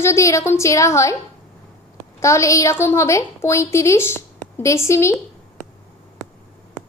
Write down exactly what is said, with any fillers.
যদি এরকম চেরা হয় তাহলে এই রকম হবে পঁয়ত্রিশ ডেসিমি